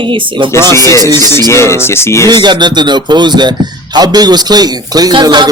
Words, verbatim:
He's six. LeBron yes, he is. Yes, he is. Yes, he is. You ain't got nothing to oppose that. How big was Clayton? Clayton looked like